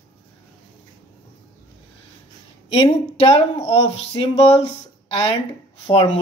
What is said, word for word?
in terms of symbols and formulas.